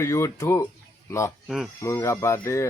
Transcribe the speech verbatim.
ยูทูบเนาะมึงกับปาร์ตี้